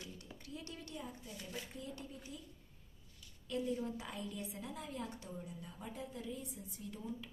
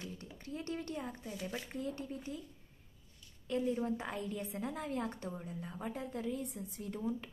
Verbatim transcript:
Creativity ಆಗ್ತಾ ಇದೆ, but creativity ಎಲ್ಲಿರುವಂಥ ಐಡಿಯಾಸನ್ನು ನಾವು ಯಾಕೆ ತಗೊಳ್ಳಲ್ಲ? What are the reasons we don't